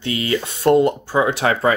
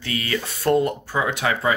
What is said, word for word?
the full prototype right